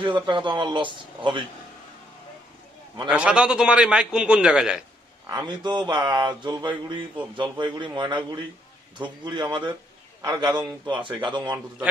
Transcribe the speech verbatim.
হাজার টাকা তো আমার লস হবেই। মানে সাধারণত তোমার এই মাইক কোন কোন জায়গায় যায়? আমি তো জলপাইগুড়ি জলপাইগুড়ি ময়নাগুড়ি ধূপগুড়ি আমাদের, আর গাদং তো আছে, গাদং ওয়ান টু